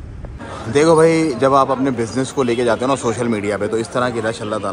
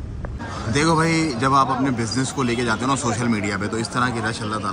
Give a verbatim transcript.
देखो भाई, जब आप अपने बिजनेस को लेके जाते हो ना सोशल मीडिया पे, तो इस तरह की रश अल्लाह ताला